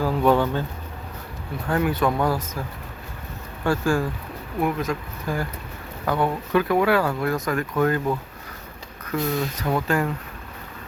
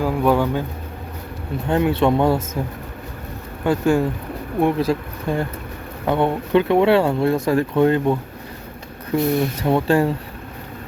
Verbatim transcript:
바람에 타이밍이 좀 안 맞았어요. 하여튼 우여곡절해. 아마 그렇게 오래는 안 걸렸어요. 거의 뭐 그 잘못된